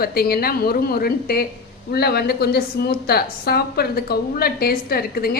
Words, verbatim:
பார்த்தீங்கன்னா மொறு மொறுன்ட்டு உள்ளே வந்து கொஞ்சம் ஸ்மூத்தாக சாப்பிட்றதுக்கு அவ்வளோ டேஸ்ட்டாக இருக்குதுங்க.